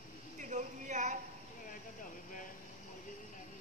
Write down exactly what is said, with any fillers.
Tiền đâu chú ya? Cái đầu về ngồi trên này.